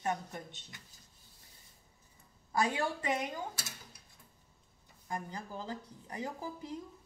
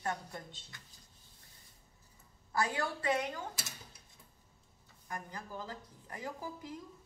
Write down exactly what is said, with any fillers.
tá no cantinho. Aí eu tenho a minha gola aqui. Aí eu copio